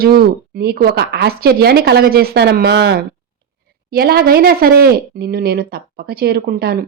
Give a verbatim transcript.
నీకు ఒక ఆశ్చర్యాన్ని కలగజేస్తానమ్మా. ఎలాగైనా సరే నిన్ను నేను తప్పక చేరుకుంటాను.